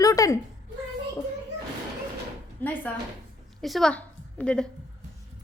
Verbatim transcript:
ലൂട്ടൻ നൈസാ ഇസുവാ ഇട്